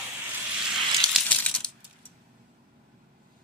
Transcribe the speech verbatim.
(no speech)